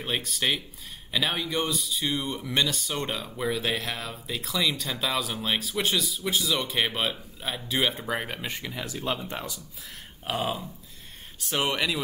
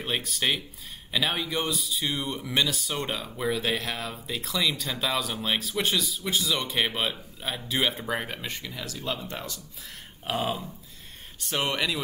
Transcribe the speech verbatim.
Lake State. And now he goes to Minnesota, where they have they claim ten thousand lakes, which is which is okay, but I do have to brag that Michigan has eleven thousand. Um, so anyway.